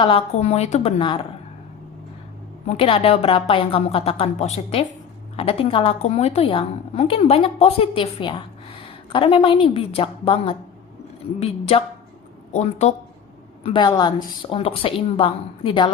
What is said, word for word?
lakumu itu benar. Mungkin ada beberapa yang kamu katakan positif, ada tingkah lakumu itu yang mungkin banyak positif ya. Karena memang ini bijak banget, bijak untuk balance, untuk seimbang di dalam